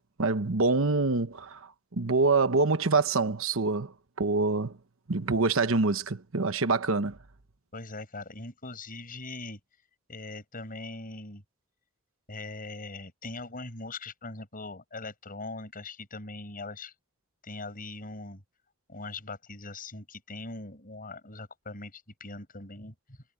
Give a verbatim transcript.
Mas bom, boa, boa motivação sua por, de- por gostar de música. Eu achei bacana. Pois é, cara. Inclusive, é, também é, tem algumas músicas, por exemplo, eletrônicas, que também elas têm ali um, umas batidas assim, que tem um, uma- os acompanhamentos de piano também.